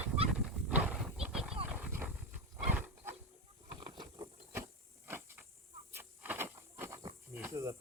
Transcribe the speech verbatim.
你是个